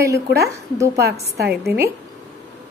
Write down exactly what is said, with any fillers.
ಕೂಡ ಧೂಪ ಹಾಕಿಸ್ತಾ ಇದ್ದೀನಿ.